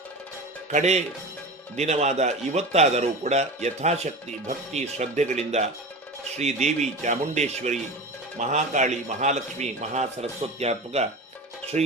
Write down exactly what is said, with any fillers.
ಕಡೆ ದಿನವಾದ ಇವತ್ತಾದರೂ ಕೂಡ ಯಥಾಶಕ್ತಿ ಭಕ್ತಿ ಶ್ರದ್ಧೆಗಳಿಂದ ಶ್ರೀದೇವಿ ಚಾಮುಂಡೇಶ್ವರಿ, ಮಹಾಕಾಳಿ, ಮಹಾಲಕ್ಷ್ಮಿ, ಮಹಾಸರಸ್ವತ್ಯಾತ್ಮಕ ಶ್ರೀ